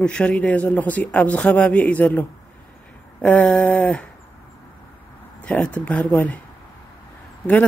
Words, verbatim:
شريدة يزلو خسي أبز خبابي يزلو أه تأت بهر بالي